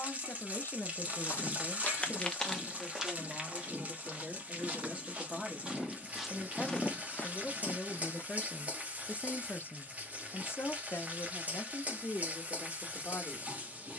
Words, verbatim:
long separation of this little finger to this point of this little knot with the little finger and leave the rest of the body. And in evidence, the little finger would be the person, the same person, and self then would have nothing to do with the rest of the body.